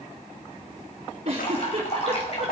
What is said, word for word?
(no speech)